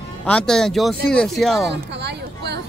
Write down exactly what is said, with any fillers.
Antes yo sí deseaba.